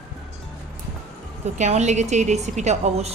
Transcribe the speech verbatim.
তো কেমন লেগেছে এই রেসিপিটা অবশ্যই